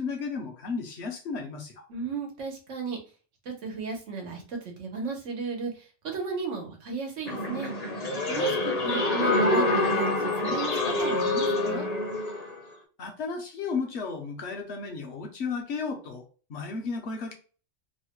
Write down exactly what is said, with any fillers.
だけでも管理しやすくなりますよ。うん、確かに。一つ増やすなら一つ手放すルール、子供にもわかりやすいですね。話すときに何がいいという説明の仕方もありますか？新しいおもちゃを迎えるためにお家を開けようと前向きな声かけ